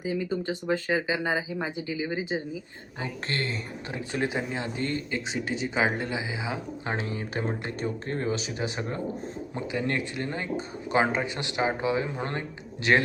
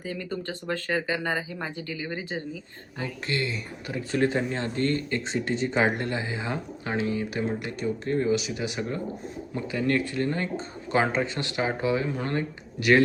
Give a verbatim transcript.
ते मी तुमच्यासोबत शेअर करणार आहे माझी डिलिव्हरी जर्नी. ओके, तर ॲक्च्युली त्यांनी आधी एक सिटीजी काढलेला आहे हा, आणि ते म्हटले की ओके व्यवस्थित आहे सगळं. मग त्यांनी ॲक्च्युली ना एक कॉन्ट्रॅक्शन स्टार्ट व्हावे म्हणून एक जेल